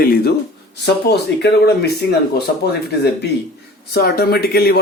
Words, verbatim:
తెలీదు. సపోజ్ ఇక్కడ కూడా మిస్సింగ్ అనుకో, suppose if it is A P, so automatically